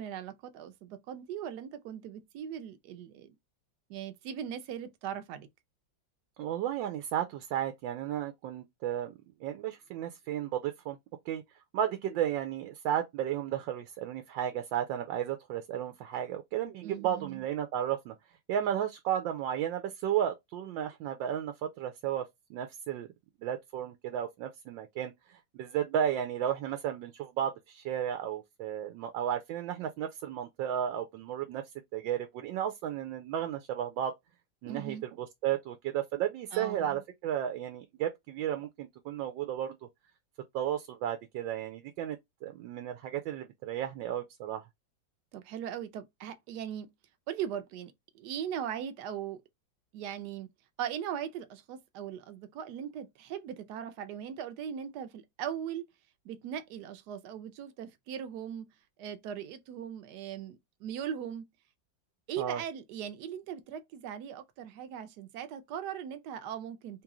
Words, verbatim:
من العلاقات أو الصداقات دي والّا أنت كنت بتسيب ال ال يعني تسيب الناس هي اللي تتعرّف عليك؟ والله يعني ساعات وساعات، يعني أنا كنت يعني باشوف الناس فين، باضيفهم أوكي، وبعد كده يعني ساعات بالاقيهم دخلوا يسألوني في حاجة، ساعات أنا أبقى عايز أدخل أسألهم في حاجة والكلام بيجيب بعضه اهم. بنلاقينا اتعرّفنا، هي ما لهاش قاعدة معيّنة، بس هو طول ما إحنا بقى لنا فترة سوا في نفس الplatform كده أو في نفس المكان، بالذات بقى يعني لو إحنا مثلًا بنشوف بعض في الشارع أو في الم أو عارفين إن إحنا في نفس المنطقة أو بنمُر بنفس التجارب ولقينا أصلًا إن دماغنا شبه بعض من ناحية اهم. البوستات وكده، فده بيسهّل على آه. فكرة يعني gap كبيرة ممكن تكون موجودة برضه في التواصل بعد كده، يعني دي كانت من الحاجات اللي بتريّحني أوي بصراحة. طب حلو أوي. طب ه يعني قُل لي برضه يعني إيه نوعية أو يعني آه، إيه نوعية الأشخاص أو الأصدقاء اللي أنت تحب تتعرّف عليهم؟ يعني أنت قُلت لي إن أنت في الأول بتنقّي الأشخاص أو بتشوف تفكيرهم، آآ طريقتهم، آمم ميولهم، إيه بقى آه. ال يعني إيه اللي أنت بتركّز عليه أكتر حاجة عشان ساعتها تقرّر إن أنت آه، ممكن